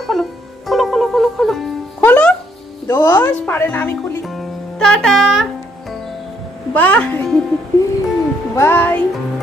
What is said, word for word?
खोलो खोलो खोलो खोलो खोलो खोलो दोष पारे ना आमी खुली टाटा बाय बाय।